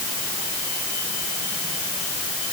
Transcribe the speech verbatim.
(no speech)